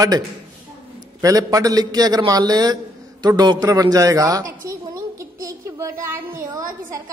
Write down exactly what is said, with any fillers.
पढ़, पहले पढ़ लिख के अगर मान ले तो डॉक्टर बन जाएगा।